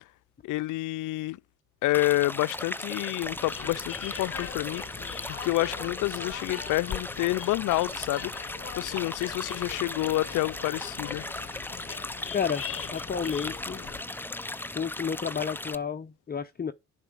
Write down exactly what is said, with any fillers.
ele é bastante um tópico bastante importante pra mim, porque eu acho que muitas vezes eu cheguei perto de ter burnout, sabe? Tipo assim, não sei se você já chegou a ter algo parecido. Cara, atualmente, com o meu trabalho atual, eu acho que não.